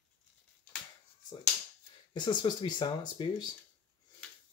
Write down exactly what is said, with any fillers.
It's like, this is supposed to be silent spears.